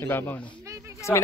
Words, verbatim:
Ibabaw, no? Kasi may